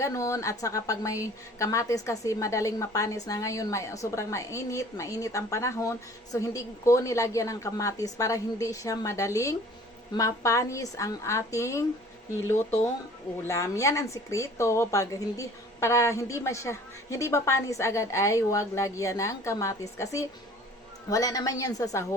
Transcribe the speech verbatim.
Ganon, at saka pag may kamatis kasi madaling mapanis na ngayon, may, sobrang mainit, mainit ang panahon. So hindi ko nilagyan ng kamatis para hindi siya madaling mapanis ang ating nilutong ulam. Yan ang sikreto, pag hindi para hindi masya, hindi mapanis agad ay huwag lagyan ng kamatis kasi wala naman yan sa sahog.